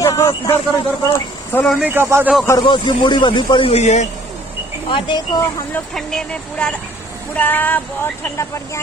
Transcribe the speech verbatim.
देखो इधर करो इधर करो, सलोनी का पास देखो खरगोश की मुड़ी बंधी पड़ी हुई है। और देखो हम लोग ठंडे में पूरा पूरा बहुत ठंडा पड़ गया।